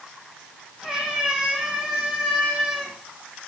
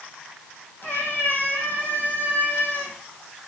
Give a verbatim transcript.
(no speech)